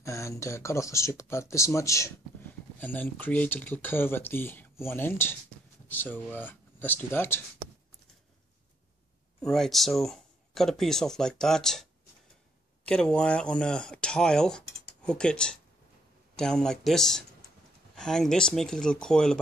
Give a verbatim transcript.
and uh, cut off a strip about this much, and then create a little curve at the one end. So uh, let's do that. Right, so cut a piece off like that, get a wire on a tile, hook it down like this, hang this, make a little coil about